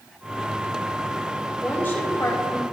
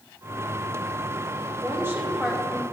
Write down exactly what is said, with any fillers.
One should park